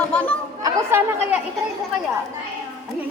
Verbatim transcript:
Ako sana kaya, itry ko kaya.